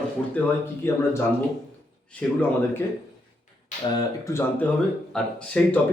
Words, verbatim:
পড়তে হয়, কী কী আমরা জানবো সেগুলো আমাদেরকে একটু জানতে হবে। আর সেই টপিক